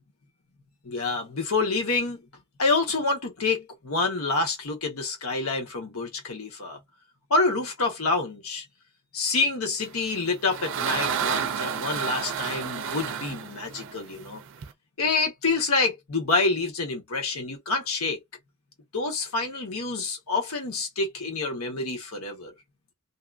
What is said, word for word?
Yeah, before leaving, I also want to take one last look at the skyline from Burj Khalifa or a rooftop lounge. Seeing the city lit up at night one, one last time would be magical, you know. It feels like Dubai leaves an impression you can't shake. Those final views often stick in your memory forever.